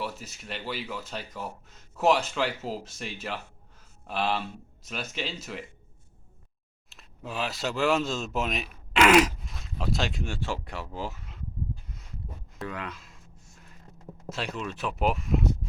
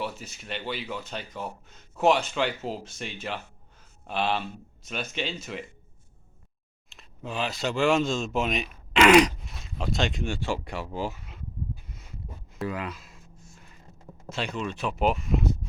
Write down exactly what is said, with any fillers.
got to disconnect, what you got to take off. Quite a straightforward procedure. Um, so let's get into it. Alright, so we're under the bonnet. I've taken the top cover off. Uh, take all the top off.